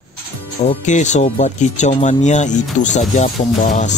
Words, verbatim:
Oke sobat kicau mania, itu saja pembahasan